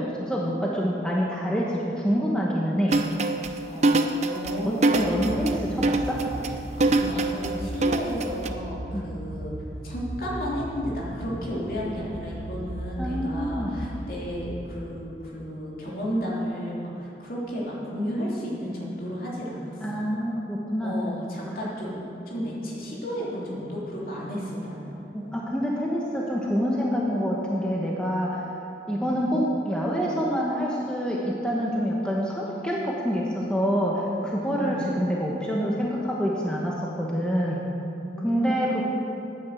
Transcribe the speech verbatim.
없어서 뭐가 좀 많이 다를지 좀 궁금하기는 해. 어때? 너는 테니스 쳐봤어? 그 잠깐만 했는데 나 그렇게 오래 한 게 아니라 이거는 내가 내 그 그 경험담을 막 그렇게 막 공유할 수 있는 정도로 하질 않았어. 아, 그렇구나. 어, 잠깐 좀 좀 내치 시도해본 정도 그러고 안 했어 나는. 아, 근데 테니스 좀 좋은 생각인 것 같은 게 내가 이거는 꼭 야외에서만 할 수 있다는 좀 약간 선입견 같은 게 있어서 그거를 지금 내가 옵션으로 생각하고 있진 않았었거든. 근데 그